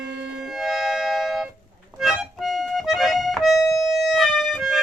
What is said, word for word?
(no speech)